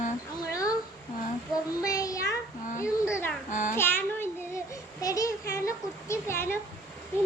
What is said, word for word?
அவங்களும் பொம்மையா இருந்துதான். ஃபேனும் இருந்தது, பெரிய ஃபேனும் குட்டி ஃபேனும்